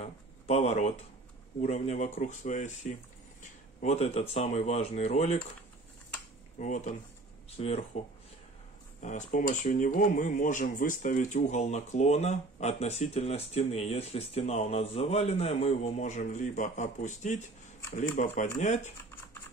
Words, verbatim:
поворот уровня вокруг своей оси. Вот этот самый важный ролик, вот он сверху. С помощью него мы можем выставить угол наклона относительно стены. Если стена у нас заваленная, мы его можем либо опустить, либо поднять.